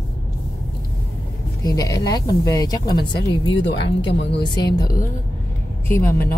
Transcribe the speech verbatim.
Thì để lát mình về chắc là mình sẽ review đồ ăn cho mọi người xem thử khi mà mình nấu